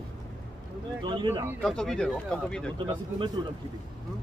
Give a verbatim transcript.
To ani nedá. Kam to vyjde, no? Kam to vyjde? To asi půl metru tam chybí.